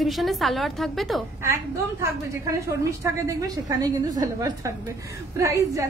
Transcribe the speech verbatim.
এক্সিবিশনে সালোয়ার থাকবে তো? একদম থাকবে, যেখানে শর্মিষ্ঠাকে দেখবে সেখানেই কিন্তু সালোয়ার থাকবে। প্রাইস